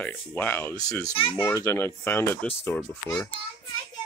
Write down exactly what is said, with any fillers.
Like, wow, this is more than I've found at this store before.